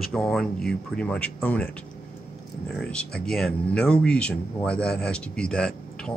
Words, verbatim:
is gone, you pretty much own it. And there is, again, no reason why that has to be that tall.